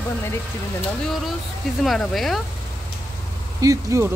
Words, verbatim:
Arabanın elektriğinden alıyoruz. Bizim arabaya yüklüyoruz.